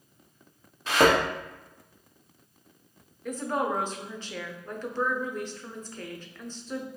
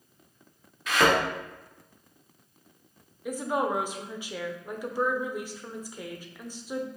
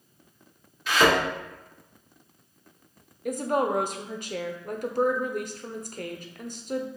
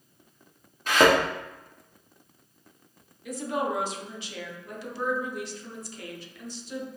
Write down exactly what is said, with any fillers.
Isabel rose from her chair, like a bird released from its cage, and stood